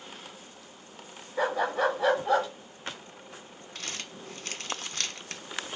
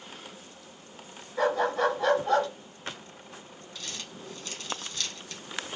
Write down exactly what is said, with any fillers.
(no speech)